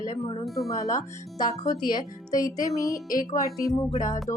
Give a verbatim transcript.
म्हणून तुम्हाला दाखवतेय. तर इथे मी एक वाटी मूग डाळ,